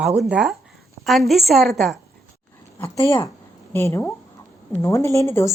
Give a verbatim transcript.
బాగుందా అంది శారద. అత్తయ్య, నేను నూనె లేని దోశ